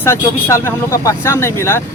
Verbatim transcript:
साल चौबीस साल में हम लोग का पहचान नहीं मिला।